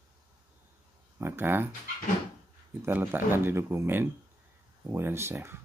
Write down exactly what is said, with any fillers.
Maka kita letakkan di dokumen, kemudian save.